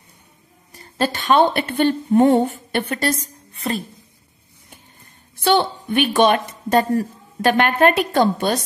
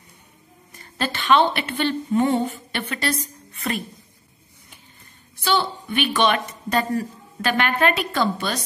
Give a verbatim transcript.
that how it will move if it is free. So we got that the magnetic compass